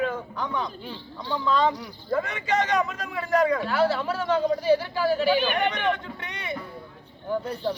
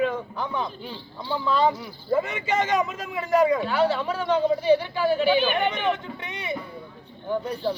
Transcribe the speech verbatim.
ஆமா அம்மம்மா எதற்காக அமிர்தம் கிடைந்தார்கள்? அதாவது அமிர்தமாகப்பட்டது எதற்காக கிடையாது? சுற்றி பேச